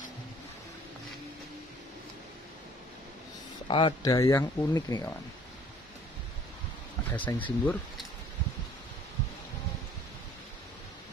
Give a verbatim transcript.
Ada yang unik nih kawan. Ada saing simbur.